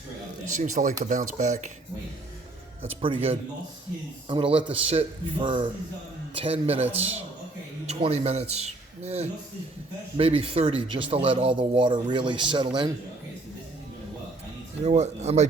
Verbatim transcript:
Seems to like to bounce back. That's pretty good. I'm going to let this sit for ten minutes, twenty minutes, eh, maybe thirty, just to let all the water really settle in. You know what? I might